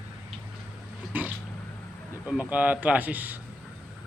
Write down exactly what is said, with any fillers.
Hindi pa maka-trasis.